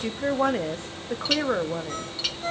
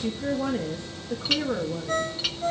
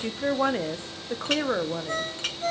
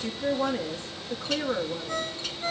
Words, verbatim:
cheaper one is, the clearer one is.